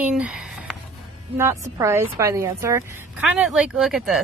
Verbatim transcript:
Not surprised by the answer. Kind of like, look at this.